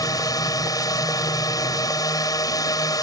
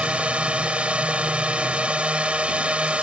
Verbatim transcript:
(no speech)